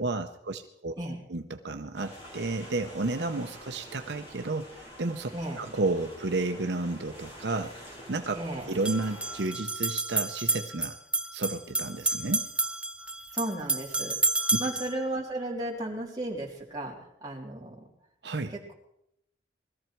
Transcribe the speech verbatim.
は少しこうええ。品とかがあって、で、お値段も少し高いけど、でもそこにはええ。こうプレイグラウンドとか、なんかえこういろんえ。な充実した施設が揃ってたんですね。そうなんです。うん。ま、それはそれで楽しいんですが、あの、はい。結構